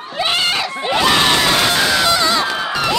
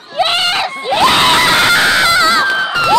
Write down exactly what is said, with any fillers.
Yes! Yes!